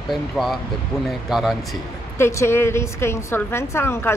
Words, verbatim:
pentru a depune garanțiile. De ce riscă insolvența în cazul